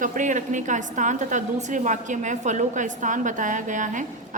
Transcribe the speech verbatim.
कपड़े रखने का स्थान तथा दूसरे वाक्य में फलों का स्थान बताया गया है।